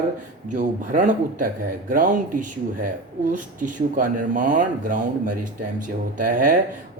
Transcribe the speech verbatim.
जो भरण ऊतक है, ग्राउंड टिश्यू है, उस टिश्यू का निर्माण ग्राउंड मेरिस्टेम से होता है